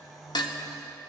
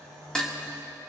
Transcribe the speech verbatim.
(no speech)